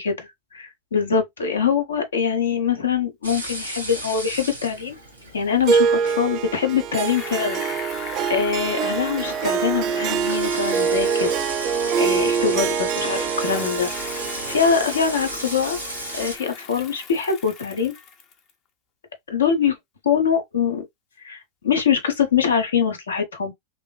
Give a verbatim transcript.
كده. بالضبط، هو يعني مثلًا ممكن يحب هو بيحب التعليم، يعني أنا باشوف أطفال بتحب التعليم فعلًا، آآ أهلها مش تعبانة معاها إن هي مثلًا ذاكر، آآ اكتب واجبك، مش عارفة الكلام من ده. في ع في على عكسه بقى، آآ في أطفال مش بيحبوا التعليم، دول بيكونوا م مش مش قصة مش عارفين مصلحتهم.